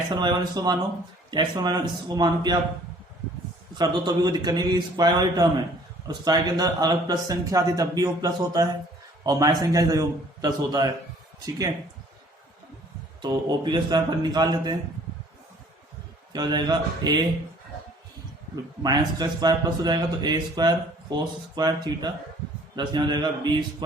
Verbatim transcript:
X one Y one इसको मानो, x one Y one इसको मानो कि आप कर दो तो भी कोई दिक्कत नहीं कि स्क्वायर वाली टर्म है, और स्क्वायर के अंदर अगर प्लस संख्या आती तब भी वो प्लस होता है और माइनस संख्या आती तब वो प्लस होता है। ठीक है, तो ओपी का स्क्वायर पर निकाल लेते हैं, क्या हो जाएगा ए माइनस का स्क्वायर प्लस हो जाएगा तो ए square cos square theta plus यहाँ हो जाएगा बी स्क्वायर